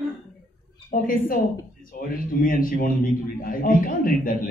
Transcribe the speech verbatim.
Okay, so. She forwarded it to me and she wanted me to read. I, oh. We can't read that letter.